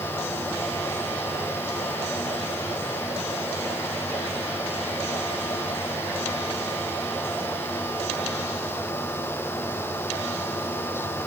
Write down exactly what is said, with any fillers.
(no speech)